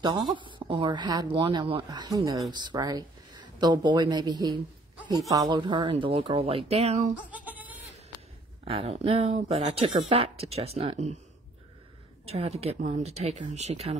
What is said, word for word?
off or had one and one, who knows, right? The little boy, maybe he, he followed her and the little girl laid down. I don't know, but I took her back to Chestnut and tried to get Mom to take her, and she kind of